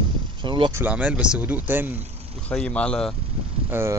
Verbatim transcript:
مش هنقول وقف الاعمال بس هدوء تام يخيم على